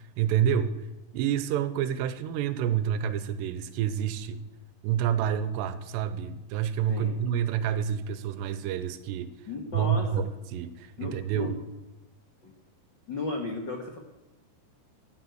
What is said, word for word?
entendeu? E isso é uma coisa que eu acho que não entra muito na cabeça deles, que existe um trabalho no quarto, sabe? Eu acho que é uma coisa que Sim. não entra na cabeça de pessoas mais velhas que Nossa, moram em si, no, entendeu? no, no amigo, pior que você